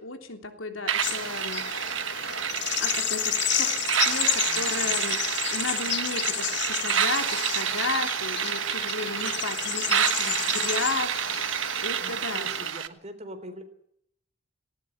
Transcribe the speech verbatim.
Очень такой, да, это, а, какое-то чувство, которое надо уметь это показать, сказать, и, и в то же время не упасть, не слишком в грязь. Это да. От этого появляется